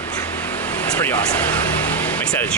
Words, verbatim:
It's pretty awesome. I'm excited.